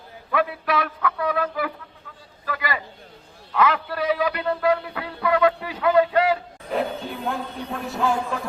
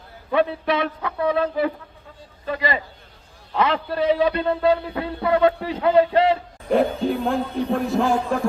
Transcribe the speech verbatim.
শ্রমিক দল সকল অঙ্গ সংগঠনের উদ্যোগে আজকের এই অভিনন্দন মিছিল পরবর্তী সময়ের একটি মন্ত্রী পরিষদ